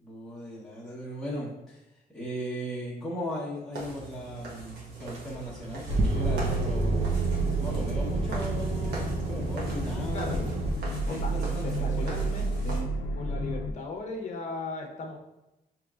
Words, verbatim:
No, de nada, pero bueno, eh, ¿cómo ha, ha ido con, la, con el tema nacional? Yo la- lo- no lo veo mucho fútbol ni Claro, nada, por, por, nacional, nacionalmente, por la Libertadores ya estamos